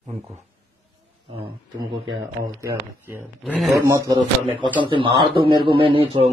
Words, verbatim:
उनको तुमको क्या और क्या बहुत मत करो सर, मैं कसम से मार दो मेरे को, मैं नहीं छोड़ूंगा।